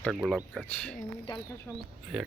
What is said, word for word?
একটা গোলাপ গাছ ডালটা